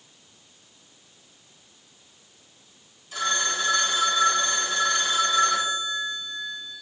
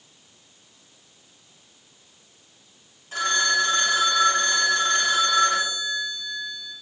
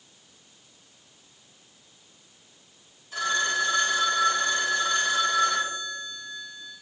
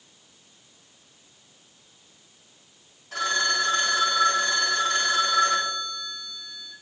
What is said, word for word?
(no speech)